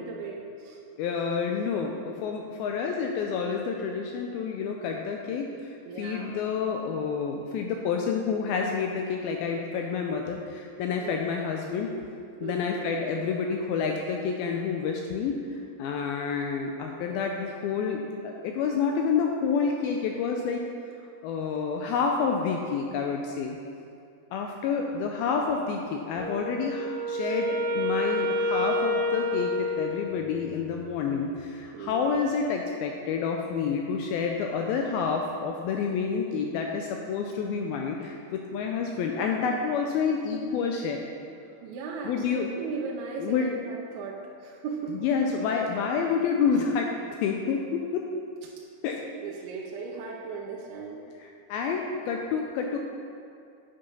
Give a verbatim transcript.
Uh, no, for for us it is always the tradition to you know cut the cake, feed the uh, feed the person who has made the cake. Like I fed my mother, then I fed my husband, then I fed everybody who liked the cake and who wished me. And after that, the whole it was not even the whole cake. It was like uh, half of the cake, I would say. After the half of the cake, I've already shared my half of the cake with everybody in the morning. How is it expected of me to share the other half of the remaining cake that is supposed to be mine with my husband? And that too also an equal share. Yeah, Would absolutely. you, Even I second would, that thought. yes, why, why would you do that thing? Seriously, it's very hard to understand. And cut to, cut to